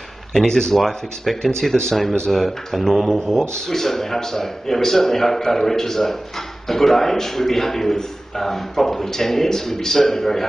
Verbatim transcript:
And is his life expectancy the same as a, a normal horse? We certainly hope so. Yeah, we certainly hope Coda reaches a, a good age. We'd be happy with um, probably ten years. We'd be certainly very happy